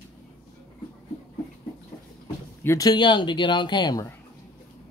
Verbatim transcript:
You're too young to get on camera.